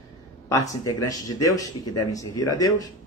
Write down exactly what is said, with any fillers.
partes integrantes de Deus e que devem servir a Deus,